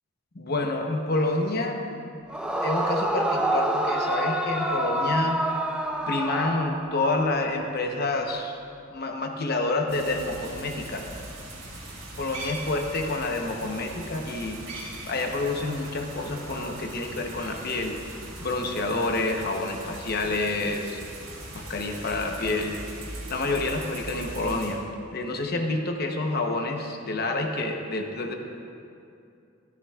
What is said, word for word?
Bueno, en Polonia es un caso particular porque sabes que en Polonia priman todas las empresas ma- maquiladoras de dermocosmética. Polonia es fuerte con la dermocosmética y allá producen muchas cosas con lo que tienen que ver con la piel, bronceadores, jabones faciales, mascarillas para la piel. La mayoría las fabrican en Polonia. Eh, no sé si has visto que esos jabones de Lara y que del,